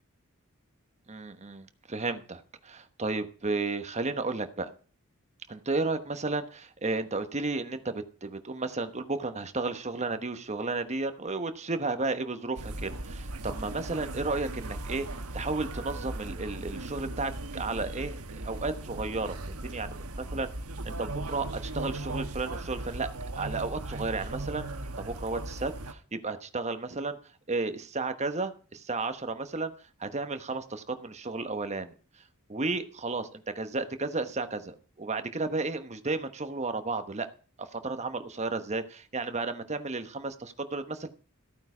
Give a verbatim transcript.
إمم، إمم، فهمتك. طيب آه، خلّيني أقول لك بقى، أنت إيه رأيك مثلًا آآ أنت قُلت لي إن أنت بت بتقوم مثلًا تقول بُكرة أنا هاشتغل الشغلانة دي والشغلانة ديًّا و وتسيبها بقى إيه بظروفها كده. طب ما مثلًا إيه رأيك إنك إيه، تحاول تنظّم ال ال الشغل بتاعك على إيه، أوقات صغيّرة فهمتني؟ يعني مش مثلًا أنت بُكرة هتشتغل الشغل الفلاني والشغل الفلاني لأ، على أوقات صغيّرة. يعني مثلًا أنت بُكرة أهوّة السبت، يبقى هتشتغل مثلًا آآ الساعة كذا، الساعة عشرة مثلًا هتعمل خمس تاسكات من الشغل الأولاني. وخلاص أنت جزّأت كذا الساعة كذا، وبعد كده بقى إيه، مش دايمًا شغل ورا بعضه لأ، فترات عمل قصيّرة إزاي، يعني بعد أمّا تعمل الخمس تاسكات دُولة مثلًا